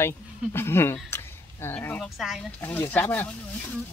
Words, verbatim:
Đây. À, ăn còn ngọt xài nữa. Ăn gì sáp á.